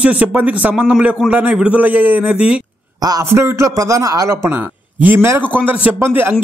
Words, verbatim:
సిబ్బందికి సంబంధం లేకుండానే విడుదలయ్యాయనేది ఆ అఫిడవిట్ లో ప్రధాన ఆరోపణ. ఈ మేరకు కొందరు సిబ్బంది